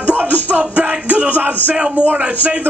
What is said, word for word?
I brought the stuff back because it was on sale more and I saved the